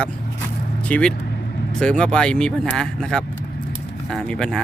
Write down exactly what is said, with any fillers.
ชีวิตเสริมเข้าไปมีปัญหานะครับมีปัญหา